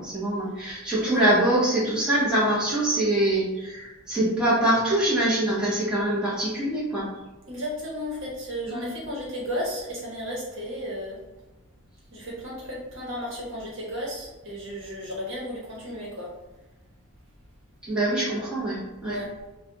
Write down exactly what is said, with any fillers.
C'est normal. Surtout la boxe et tout ça, les arts martiaux, c'est c'est pas partout, j'imagine. Enfin, c'est quand même particulier, quoi. Exactement, en fait. J'en ai fait quand j'étais gosse et ça m'est resté. euh, J'ai fait plein de trucs, plein d'arts martiaux quand j'étais gosse et je- je- j'aurais bien voulu continuer, quoi. Ben oui, je comprends, ouais. Ouais. Ouais.